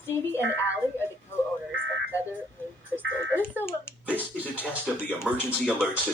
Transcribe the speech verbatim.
Stevie and Allie are the co-owners of Feather Moon Crystal. They're so lovely. This is a test of the emergency alert system.